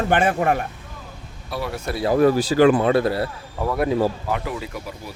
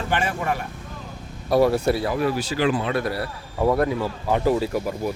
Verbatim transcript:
ಬಾಡಿಗೆ ಕೊಡಲ್ಲ. ಅವಾಗ ಸರ್ ಯಾವ್ಯಾವ ವಿಷಯಗಳು ಮಾಡಿದ್ರೆ ಅವಾಗ ನಿಮ್ಮ ಆಟೋ ಹುಡುಕ ಬರ್ಬೋದು?